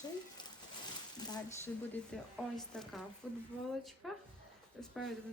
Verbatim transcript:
Далі буде ось така футболочка. Спереду